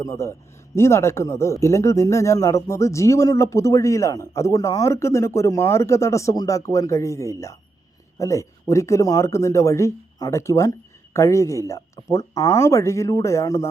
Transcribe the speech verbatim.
നീ നടക്കുന്നത്, ഇല്ലെങ്കിൽ നിന്നെ ഞാൻ നടത്തുന്നത് ജീവനുള്ള പുതുവഴിയിലാണ്. അതുകൊണ്ട് ആർക്കും നിനക്കൊരു മാർഗ തടസ്സം ഉണ്ടാക്കുവാൻ കഴിയുകയില്ല, അല്ലേ? ഒരിക്കലും ആർക്കും നിൻ്റെ വഴി അടയ്ക്കുവാൻ കഴിയുകയില്ല. അപ്പോൾ ആ വഴിയിലൂടെയാണ് നാം